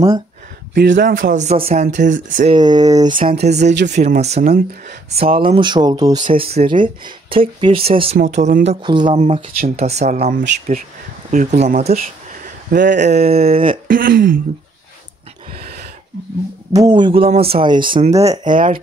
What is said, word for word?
birden fazla sentez, e, sentezleyici firmasının sağlamış olduğu sesleri tek bir ses motorunda kullanmak için tasarlanmış bir uygulamadır. Ve e, bu uygulama sayesinde eğer